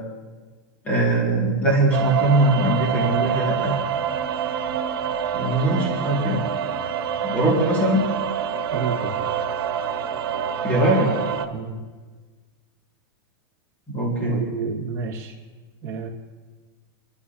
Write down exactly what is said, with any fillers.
آه لا، هي مش معتمة في أمريكا الجنوبية، لا. ما أظنش في حاجة كده. أوروبا مثلا. أوروبا. يا راجل. مم. أوكي. طيب ماشي. آه،